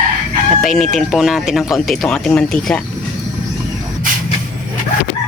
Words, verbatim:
Napainitin po natin ng kaunti itong ating mantika.